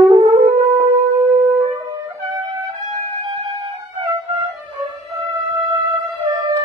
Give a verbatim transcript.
(no speech)